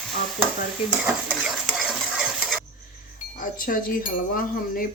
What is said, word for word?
आपको करके दिखाती हूँ। अच्छा जी, हलवा हमने